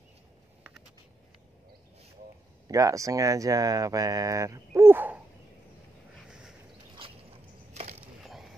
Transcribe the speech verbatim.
Gak sengaja, Per. Uh.